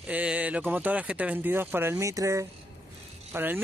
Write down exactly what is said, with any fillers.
Eh, locomotora G T veintidós para el Mitre. Para el